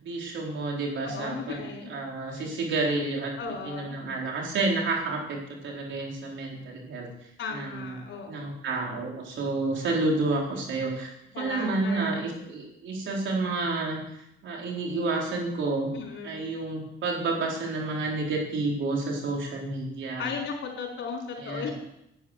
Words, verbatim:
bisyo mo 'di ba sa Oo nga, pag, eh. ah, sisigarilyo at pag-inom Oo. ng alak kasi nakakaapekto talaga 'yan sa mental health Tama, ng ng oo. tao. So, saludo ako sa'yo. Ako naman Salamat. na is isa sa mga, ah, iniiwasan ko Mm. ay yung pagbabasa ng mga negatibo sa social media. Ay naku, totoong-totoo 'yan. 'yan.